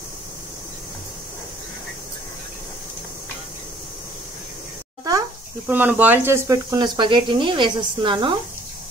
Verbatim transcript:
ఇప్పుడు మనం బాయిల్ చేసి పెట్టుకున్న స్పగేటీని వేసేస్తున్నాను.